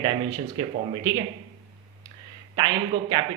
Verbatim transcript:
Dimensions के form में, ठीक है। टाइम को कैपिटल